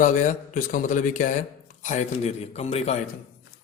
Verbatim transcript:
आ गया, तो इसका मतलब ये क्या है, आयतन दे दिया, कमरे का आयतन।